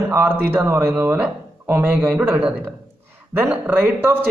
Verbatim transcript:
R തീറ്റ എന്ന് പറയുന്നത് പോലെ omega into delta theta. Then rate of